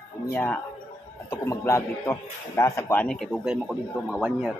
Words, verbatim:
Nya ato ko mag-vlog dito. Nagasa ko ani kay dugay mo ko dito mga one year.